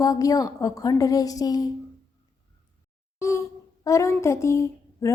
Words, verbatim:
ભાગ્ય અખંડ રહેશે. અરુંધતી